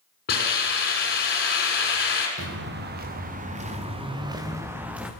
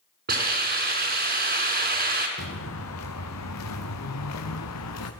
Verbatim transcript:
(no speech)